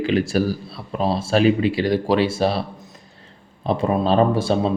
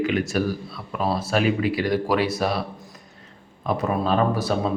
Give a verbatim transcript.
கிழிச்சல், அப்புறம் சளி பிடிக்கிறது, குறைசா, அப்புறம் நரம்பு சம்மந்த